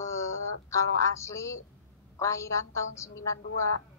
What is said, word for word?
Uh, kalau asli kelahiran tahun sembilan puluh dua.